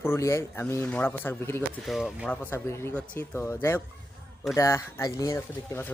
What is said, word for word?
পুরুলিয়ায় আমি মরা পোশাক বিক্রি করছি, তো মরা পোশাক বিক্রি করছি তো যাই হোক ওটা আজ নিয়ে যাচ্ছি দেখতে পাচ্ছ।